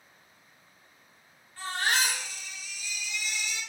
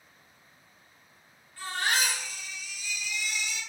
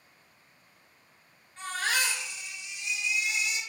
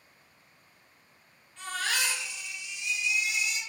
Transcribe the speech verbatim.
(no speech)